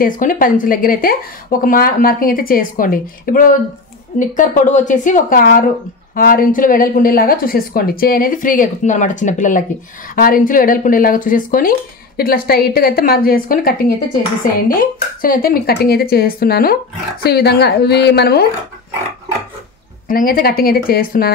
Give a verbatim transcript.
చేసుకొని పది ఇంచుల దగ్గర అయితే ఒక మార్కింగ్ అయితే చేసుకోండి. ఇప్పుడు నిక్కర్ పొడవు వచ్చేసి ఒక ఆరు ఆరు ఇంచులు వెడల్పు ఉండేలాగా చూసేసుకోండి. చే అనేది ఫ్రీగా ఎక్కుతుంది అనమాట చిన్నపిల్లలకి. ఆరు ఇంచులు వెడల్పు ఉండేలాగా చూసేసుకొని ఇట్లా స్ట్రైట్గా అయితే మార్క్ చేసుకొని కటింగ్ అయితే చేసేసేయండి. సో నేనైతే మీకు కటింగ్ అయితే చేస్తున్నాను. సో ఈ విధంగా ఇవి మనము విధంగా అయితే కటింగ్ అయితే చేస్తున్నాను.